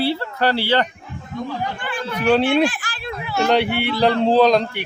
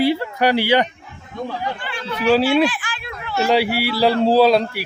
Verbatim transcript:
Khania Chuanin Elahi Lalmua Lam Ti